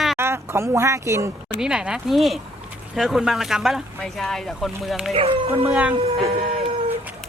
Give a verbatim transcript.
ของหมู่ห้ากินคนที่ไหนนะนี่เธอคนบางระกำปะล่ะไม่ใช่แต่คนเมืองเลยคนเมืองใช่